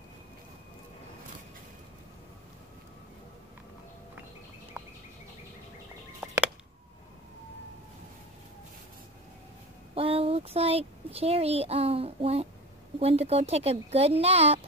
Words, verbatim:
Well, looks like Cherry um went went to go take a good nap.